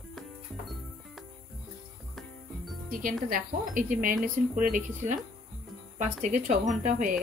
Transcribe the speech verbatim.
চিকেনটা দেখো এই যে ম্যারিনেশন করে রেখেছিলাম পাঁচ থেকে ছ ঘন্টা হয়ে